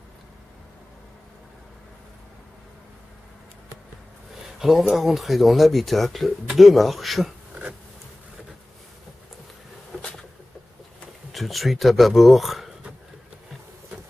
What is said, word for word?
Alors on va rentrer dans l'habitacle, deux marches. Tout de suite à bâbord,